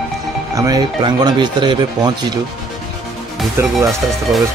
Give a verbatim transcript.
आम प्रांगण भितर पहुँचलु भीतर को आस्ते आस्ते प्रवेश